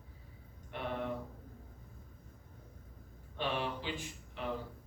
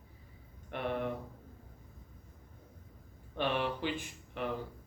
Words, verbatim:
uh uh which uh